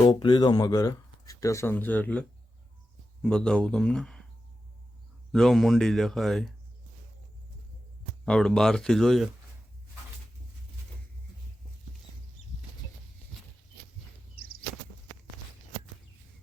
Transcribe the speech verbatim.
Stop લીધો મગરે, station છે એટલે બતાવું તમને. જો મુંડી દેખાય, આપણે બહારથી જોઈએ.